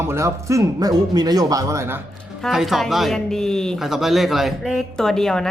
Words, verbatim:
หมดแล้วซึ่งแม่อุ๊มีนโยบายว่าอะไรนะใครสอบได้เรียนดีใครสอบได้เลขอะไรเลขตัวเดียวนะ